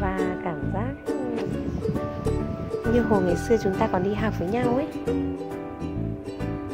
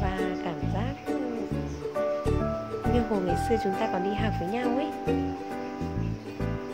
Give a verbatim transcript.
và cảm giác như hồi ngày xưa chúng ta còn đi học với nhau ấy.